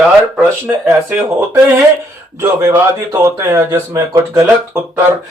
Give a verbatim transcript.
चार प्रश्न ऐसे होते हैं जो विवादित होते हैं, जिसमें कुछ गलत उत्तर